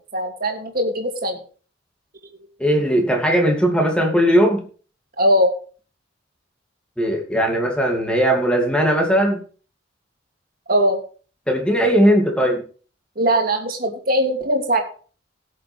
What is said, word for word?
سهل سهل، ممكن يجيبه في ثانية. ايه اللي طب حاجة بنشوفها مثلا كل يوم؟ اه. ب- يعني مثلا هي ملازمانة مثلا؟ اه. طب اديني اي هنت طيب. لا لا مش هديك اي، ممكن امسحك.